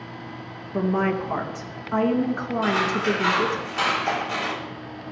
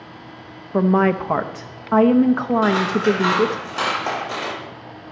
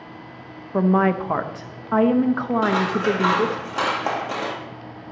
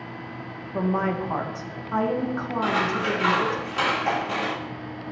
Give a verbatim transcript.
For my part, I am inclined to believe it.